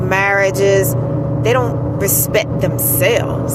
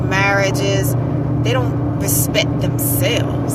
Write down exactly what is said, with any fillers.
marriages, they don't respect themselves.